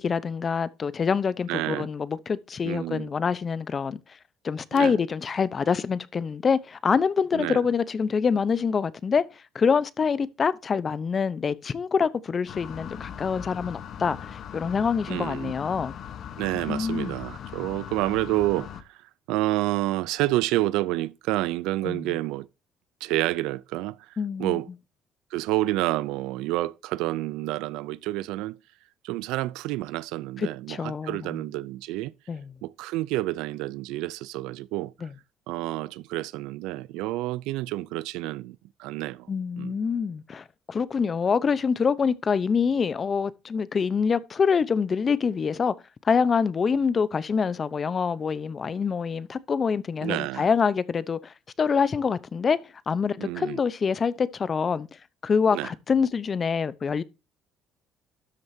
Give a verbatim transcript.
이라든가 또 재정적인 네. 부분 뭐 목표치 혹은 음. 원하시는 그런 좀 네. 스타일이 좀 잘 맞았으면 좋겠는데 아는 분들은 네. 들어보니까 지금 되게 많으신 것 같은데 그런 스타일이 딱 잘 맞는 내 친구라고 부를 수 있는 좀 가까운 사람은 없다. 요런 상황이신 것 음. 같네요. 네 음. 맞습니다. 쪼끔 아무래도 어 새 도시에 오다 보니까 인간관계에 음. 뭐 제약이랄까? 뭐 음. 그 서울이나 뭐 유학하던 나라나 뭐 이쪽에서는 좀 사람 풀이 많았었는데 뭐 학교를 그쵸. 다닌다든지 네. 뭐 큰 기업에 다닌다든지 이랬었어 가지고 네. 어 좀 그랬었는데 여기는 좀 그렇지는 않네요. 음. 음. 그렇군요. 아 그래 지금 들어보니까 이미 어 좀 그 인력 풀을 좀 늘리기 위해서 다양한 모임도 가시면서 뭐 영어 모임, 와인 모임, 탁구 모임 등에서 좀 네. 다양하게 그래도 시도를 하신 것 같은데 아무래도 큰 음. 도시에 살 때처럼 그와 네. 같은 수준의 뭐 열